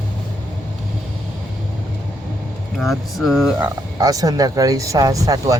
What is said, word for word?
आज आज संध्याकाळी सहा सात वाजता